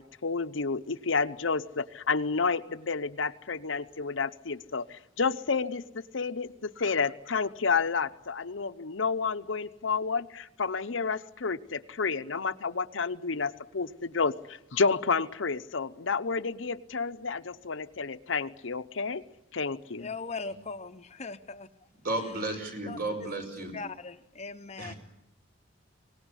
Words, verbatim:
told you, if you had just anoint the belly, that pregnancy would have saved. So just saying this to say this to say that thank you a lot. So I know no one going forward from a hear a spirit say pray. No matter what I'm doing, I'm supposed to just jump and pray. So that word you gave Thursday, I just want to tell you thank you, okay? Thank you. You're welcome. God bless you. God bless you. God. Amen.